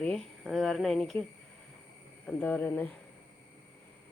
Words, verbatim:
അത് കാരണം എനിക്ക് എന്താ പറയുന്നത്